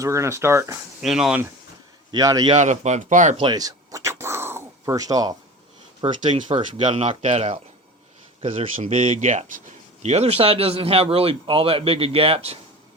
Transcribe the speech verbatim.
We're going to start in on Yada Yada by the fireplace. First off, first things first, we've got to knock that out because there's some big gaps. The other side doesn't have really all that big of gaps,